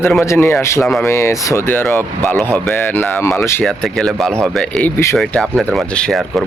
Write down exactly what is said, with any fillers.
এদের মাঝে নিয়ে আসলাম আমি সৌদি আরব ভালো হবে না মালয়েশিয়াতে গেলে ভালো হবে এই বিষয়টা আপনাদের মাঝে শেয়ার করব।